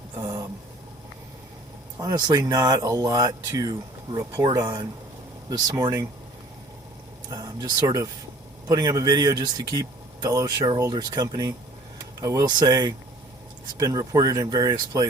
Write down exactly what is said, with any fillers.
Um, honestly, not a lot to report on this morning. Um, just sort of putting up a video just to keep fellow shareholders company. I will say it's been reported in various places.